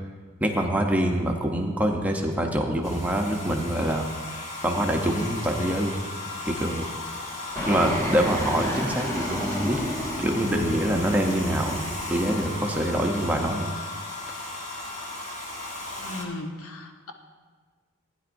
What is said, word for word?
nét văn hóa riêng và cũng có những cái sự pha trộn giữa văn hóa nước mình và là văn hóa đại chúng toàn thế giới luôn, kiểu kiểu vậy. Nhưng mà để mà hỏi chính xác thì tôi không biết kiểu như định nghĩa là nó đang như nào, tôi giá thì có sự thay đổi như bài nói.